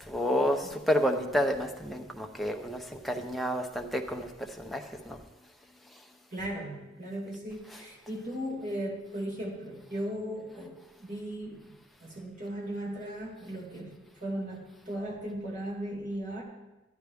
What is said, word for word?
estuvo súper bonita, además también como que uno se encariñaba bastante con los personajes, ¿no? Claro, claro que sí. Y tú, eh, por ejemplo, yo vi hace muchos años atrás lo que fueron las, todas las temporadas de E R